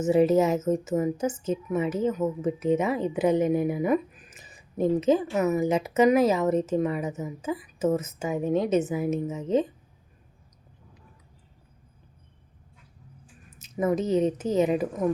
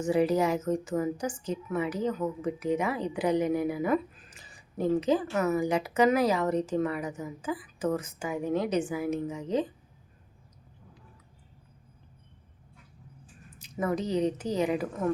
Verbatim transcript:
Ready ಆಗೋಯ್ತು ಅಂತ skip ಮಾಡಿ ಹೋಗಿಬಿಟ್ಟಿರಾ. ಇದರಲ್ಲೇ ನಾನು ನಿಮಗೆ ಲಟ್ಕನ್ನ ಯಾವ ರೀತಿ ಮಾಡೋದು ಅಂತ ತೋರಿಸ್ತಾ ಇದ್ದೀನಿ ಡಿಸೈನಿಂಗಾಗಿ. ನೋಡಿ ಈ ರೀತಿ ಎರಡು